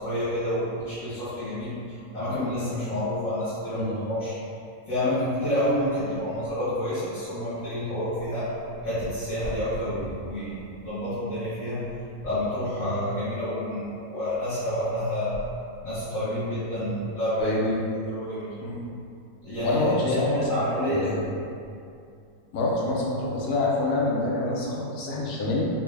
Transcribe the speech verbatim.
طرية كده وتشكيل صفّي جميل، أماكن لسه مش معروفة، ناس كتيرة ما إمم. بتروحهاش، في أماكن كتيرة أوي ممكن تبقى مزارات كويسة، بس هُم محتاجين يطوّروا فيها حتّة السياحة دي أكتر و ويضبّطوا الدنيا فيها، لأ مطروح جميلة وم وناسها وأهلها ناس طيبين جدًا، لأ أيوه. بجد تجربة جميلة. إمم. أنا ما يعني رُحتش هي الصراحة مرسى عملية مطروح. ما رُحتش مرسى مطروح، بس اللي أنا عارفه إنها من ضمن كمان ثقافة الساحل الشمالي